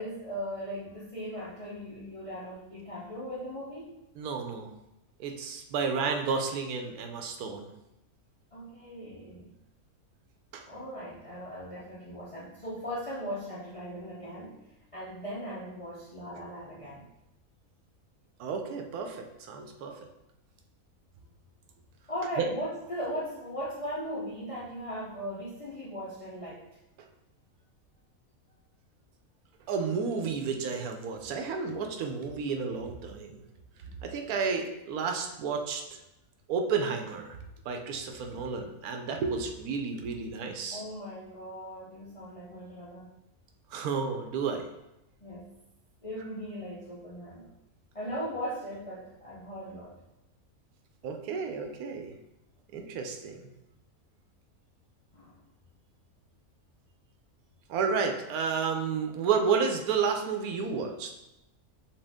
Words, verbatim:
Is uh, like the same actor Le- Leonardo DiCaprio in the movie? No, no. It's by Ryan Gosling and Emma Stone. Okay. All right. I'll, I'll definitely watch that. So first I'll watch Shutter Island again, and then I will watch La La Land again. Okay, perfect. Sounds perfect. All right. What's the what's what's one movie that you have uh, recently watched and liked? A movie which I have watched. I haven't watched a movie in a long time. I think I last watched Oppenheimer by Christopher Nolan, and that was really, really nice. Oh my God, you sound like my brother. Oh, do I? Yes, even he likes Oppenheimer. I've never watched it, but I've heard a lot. Okay, okay. Interesting. All right. Um, what what is the last movie you watched?